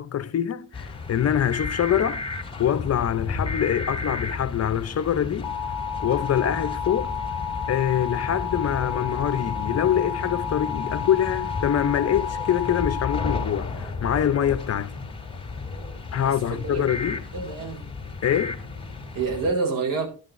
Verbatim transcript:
بفكر فيها ان انا هشوف شجرة واطلع على الحبل، اطلع بالحبل على الشجرة دي وافضل قاعد فوق أه لحد ما, ما النهار يجي. لو لقيت حاجة في طريقي اكلها تمام، ما لقيتش كده كده مش هموت من الجوع. معايا المية بتاعتي، هقعد على الشجرة دي. ايه هي ازازة صغيرة